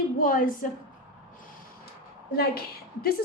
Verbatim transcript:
was like, this is